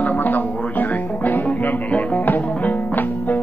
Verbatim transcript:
lama dabooro jiray